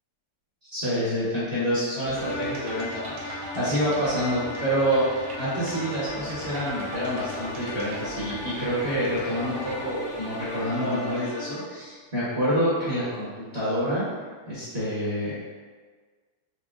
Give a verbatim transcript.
Sí, sí, te entiendo, son estrategias de venta. Así va pasando, pero antes sí las cosas eran, eran bastante diferentes y, y creo que retomando un poco, como recordando memorias de eso, me acuerdo que la computadora, este,